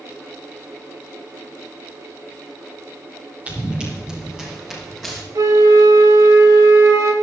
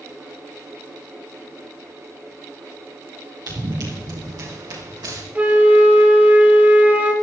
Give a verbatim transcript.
(no speech)